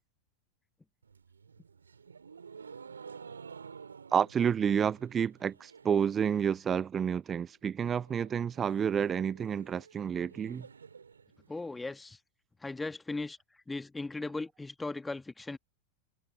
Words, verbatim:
Absolutely, you have to keep exposing yourself to new things. Speaking of new things, have you read anything interesting lately? Oh, yes. I just finished this incredible historical fiction